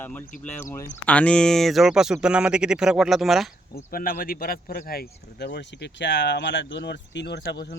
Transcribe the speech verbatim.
मल्टीप्लायरमुळे. आणि जवळपास उत्पन्नामध्ये किती फरक वाटला तुम्हाला? उत्पन्नामध्ये बराच फरक आहे दरवर्षीपेक्षा. आम्हाला दोन वर्ष तीन वर्षापासून